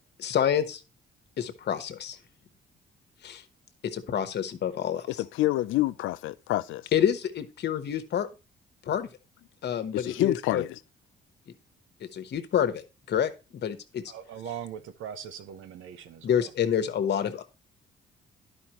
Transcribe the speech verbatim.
Science is a process. It's a process above all else. It's a peer-reviewed profit process. It is. It, peer review is part part of it. Um, it's but a it huge is, part of it. it. It's a huge part of it. Correct. But it's it's along with the process of elimination as there's well. And there's a lot of